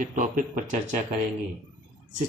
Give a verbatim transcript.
Topic पर चर्चा करेंगे।